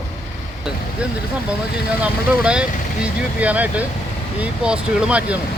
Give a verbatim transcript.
ഇതെന്തൊരു സംഭവം എന്ന് വെച്ച് കഴിഞ്ഞാൽ നമ്മളുടെ ഇവിടെ വീതി വെപ്പിക്കാനായിട്ട് ഈ പോസ്റ്റുകൾ മാറ്റിയാണ്.